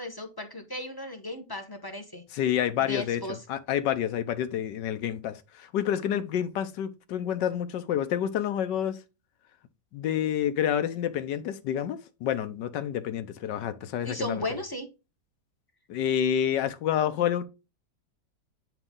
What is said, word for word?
de South Park, creo que hay uno en el Game Pass, me parece, Sí, hay varios, de de hecho. Xbox. Ha- Hay varios, hay varios de, en el Game Pass. Uy, pero es que en el Game Pass tú, tú encuentras muchos juegos. ¿Te gustan los juegos de creadores independientes, digamos? Bueno, no tan independientes, pero ajá, tú sabes a Y qué me son refiero. buenos, sí. Eh, ¿has jugado Hollow?